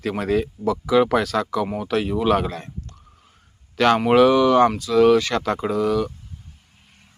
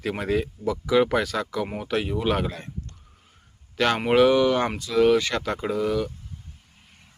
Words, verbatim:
शेतीमध्ये बक्कळ पैसा कमवता येऊ लागला आहे. त्यामुळं आमचं शेताकडं